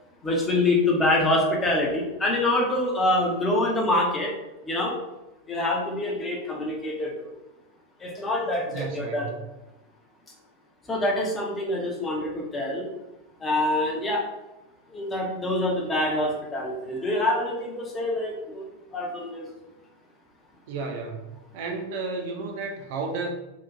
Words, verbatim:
which will lead to bad hospitality. And in order to uh, grow in the market, you know, you have to be a great communicator too. If not, that's it, That's you're right. done. So that is something I just wanted to tell. And yeah, that those are the bad hospitalities. Do you have anything to say, like, apart from this? Yeah, yeah. And uh, you know that how does